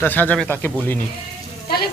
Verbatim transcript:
তাছাড়া আমি তাকে বলিনি।